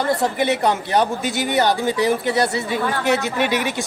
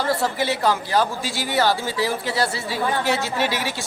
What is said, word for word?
हमने सबके लिए काम किया, बुद्धिजीवी आदमी थे, उनके जैसे उनके जितनी डिग्री